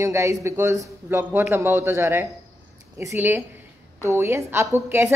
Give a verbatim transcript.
Guys because vlog बहुत लंबा होता जा रहा है इसीलिए। तो यस, आपको कैसा